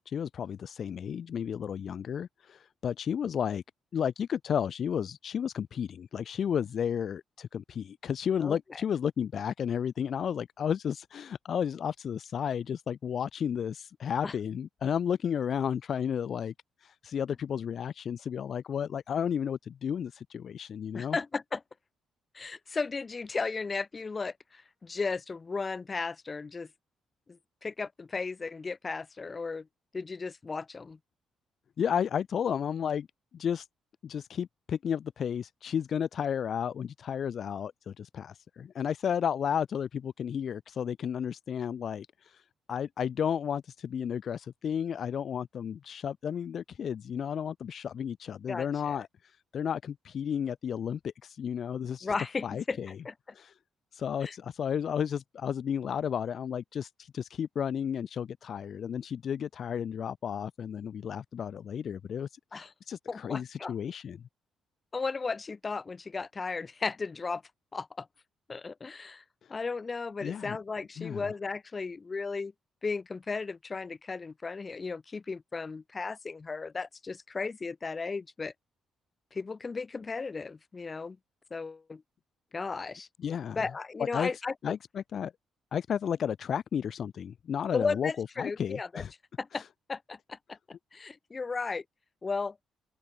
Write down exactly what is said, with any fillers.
She was probably the same age, maybe a little younger, but she was like like, you could tell she was she was competing, like, she was there to compete 'cause she would look she Okay. was looking back and everything, and I was like I was just I was just off to the side just, like, watching this happen, and I'm looking around trying to, like, see other people's reactions to be all like, "What?" Like, I don't even know what to do in this situation, you know? So, did you tell your nephew, "Look, just run past her, just just pick up the pace and get past her," or did you just watch 'em? Yeah, I I told him, I'm like, "Just just keep picking up the pace, she's gonna tire out, when she tires out, so just pass her," and I said it out loud so other people can hear so they can understand, like, I I don't want this to be an aggressive thing, I don't want them shove I mean, they're kids, you know, I don't want them shoving each other, they're Gotcha. not they're not competing at the Olympics, you know, this is just a Right. five K. So, it's so I was I was just I was being loud about it, I'm like, "Just just keep running and she'll get tired," and then she did get tired and drop off, and then we laughed about it later, but it was it's just a Oh my crazy god. situation. I wonder what she thought when she got tired and had to drop off. I don't know, but it Yeah, sounds like she yeah. was actually really being competitive trying to cut in front of him, you know, keep him from passing her, that's just crazy at that age, but people can be competitive, you know, so gosh. But Yeah, I you like, know, I I ex I I think expect that I expect that, like, at a track meet or something, not Oh, at a well, that's local five true, K. yeah, that's You're right. Well